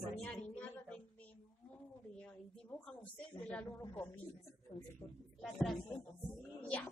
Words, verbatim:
enseñar y nada de memoria. Y dibujan ustedes el alumno copia. La trayectoria.